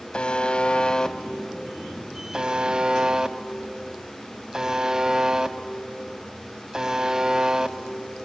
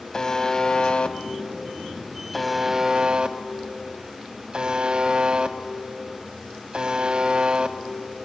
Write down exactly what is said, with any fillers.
(no speech)